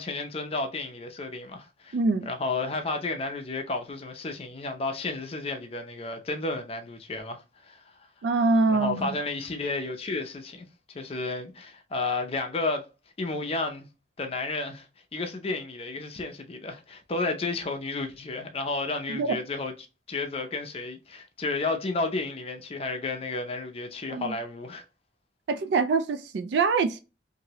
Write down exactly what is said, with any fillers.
全权遵照电影里的设定嘛，嗯，然后害怕这个男主角搞出什么事情影响到现实世界里的那个真正的男主角嘛，嗯，然后发生了一系列有趣的事情，就是呃两个一模一样的男人，一个是电影里的，一个是现实里的，都在追求女主角，然后让女主角最后抉择跟谁，就是要进到电影里面去，还是跟那个男主角去好莱坞。还听起来像是喜剧爱情。